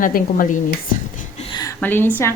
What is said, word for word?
natin kung malinis. Malinis siya.